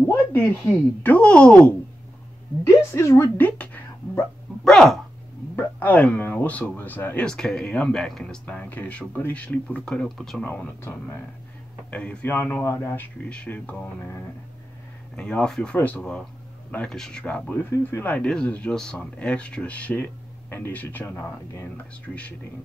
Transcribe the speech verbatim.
What did he do? This is ridiculous. Bruh. Bruh. Hey, man. What's up with that? It's K A. I'm back in this thing, K Show. But he sleep with a cut up, but you're not on the tongue, man. Hey, if y'all know how that street shit go, man. And y'all feel, first of all, like and subscribe. But if you feel like this is just some extra shit, and they should channel out again, like street shit ain't